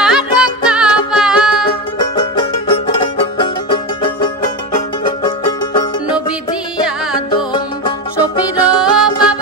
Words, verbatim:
dong tawa নবী দিয়া দম সফির